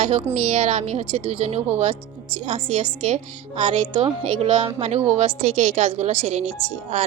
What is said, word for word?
যাই হোক মেয়ে আর আমি হচ্ছে দুজনে উপবাস আছি আজকে। আর এই তো এগুলো মানে উপবাস থেকে এই কাজগুলো সেরে নিচ্ছি। আর